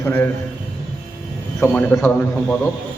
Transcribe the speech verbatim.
সম্মানিত সাধারণ সম্পাদক